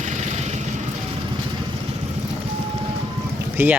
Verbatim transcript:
พี่ใหญ่